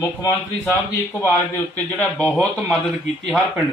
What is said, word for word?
ਮੁੱਖ ਮੰਤਰੀ ਸਾਹਿਬ ਦੀ ਇੱਕ ਆਵਾਜ਼ ਦੇ ਉੱਤੇ ਜਿਹੜਾ ਬਹੁਤ ਮਦਦ ਕੀਤੀ ਹਰ ਪਿੰਡ